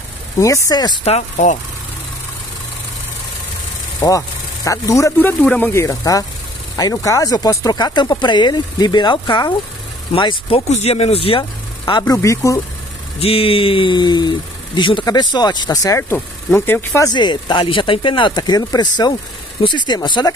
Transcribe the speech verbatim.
em excesso, tá? Ó. Ó, tá dura, dura, dura a mangueira, tá? Aí no caso eu posso trocar a tampa pra ele, liberar o carro, mas poucos dias, menos dia, abre o bico de, de junta cabeçote, tá certo? Não tem o que fazer, tá? Ali já tá empenado, tá criando pressão no sistema. Só daqui